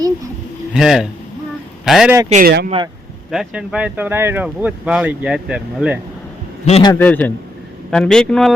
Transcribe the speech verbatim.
હે હારે કરી અમાર દર્શનભાઈ તો રાયરો ભૂત ભાળી ગયા અત્યારમાં લે દર્શન તને બીક નો